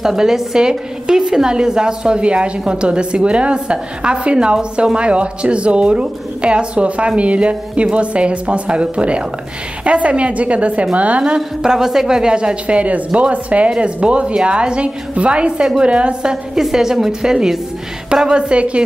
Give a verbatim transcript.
estabelecer e finalizar a sua viagem com toda a segurança. Afinal, seu maior tesouro é a sua família e você é responsável por ela. Essa é a minha dica da semana. Para você que vai viajar de férias, boas férias, boa viagem, vá em segurança e seja muito feliz. Para você que